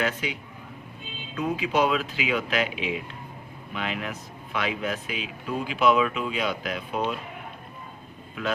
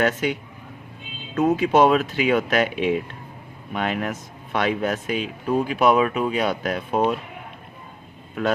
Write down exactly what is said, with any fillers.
वैसे ही टू की power three होता है एट माइनस फाइव, वैसे ही टू की पावर टू क्या होता है फोर